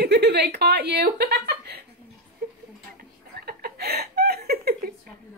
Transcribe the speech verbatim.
They caught you.